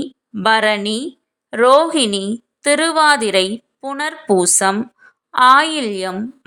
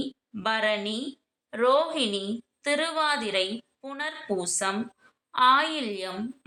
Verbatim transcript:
Bharani, Rohini, Thiruvathirai, Punarpoosam, Ayilyam,